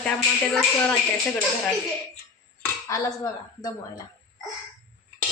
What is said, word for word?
त्यामुळे त्याचं स्वराज्य आहे सगळं घरात. आलाच बघा दमवायला.